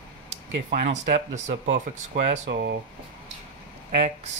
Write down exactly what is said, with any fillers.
Okay, final step. This is a perfect square, so x